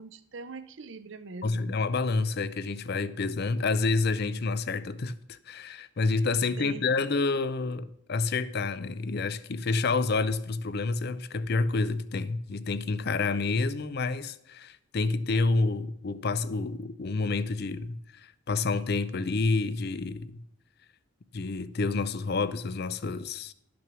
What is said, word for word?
De ter um equilíbrio Com mesmo. certeza, é uma balança é, que a gente vai pesando. Às vezes a gente não acerta tanto, mas a gente está sempre Sim. tentando acertar, né? E acho que fechar os olhos para os problemas eu acho que é a pior coisa que tem. A gente tem que encarar mesmo, mas tem que ter o, o, pass- o, o momento de passar um tempo ali, de, de ter os nossos hobbies, as nossas.